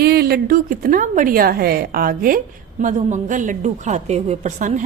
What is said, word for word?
ये लड्डू कितना बढ़िया है। आगे मधुमंगल लड्डू खाते हुए प्रसन्न है।